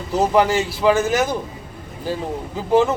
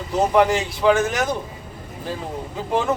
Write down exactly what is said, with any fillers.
తోపాన్ని ఇచ్చిపడేది లేదు, నేను ఉబ్బిపోను.